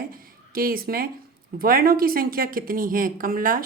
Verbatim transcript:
कि इसमें वर्णों की संख्या कितनी है। कमला